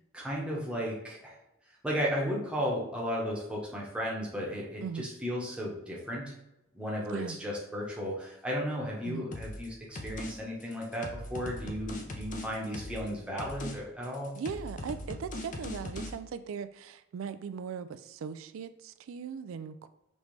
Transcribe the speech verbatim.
Kind of like like, I I would call a lot of those folks my friends, but it it Mhm. just feels so different whenever Yeah. it's just virtual. I don't know, have Mhm. you have you experienced anything like that before? Do you do you find these feelings valid a at all? Yeah, I eh, that's definitely valid. It sounds like there might be more of associates to you than